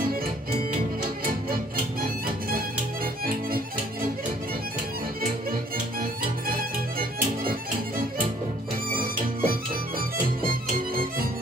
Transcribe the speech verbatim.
(no speech)